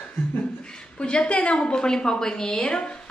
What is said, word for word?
Podia ter, né, um robô pra limpar o banheiro.